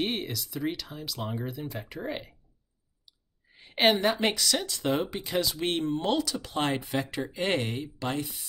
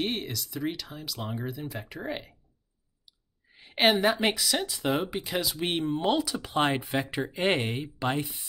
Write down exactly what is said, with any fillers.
B is three times longer than vector A. And that makes sense, though, because we multiplied vector A by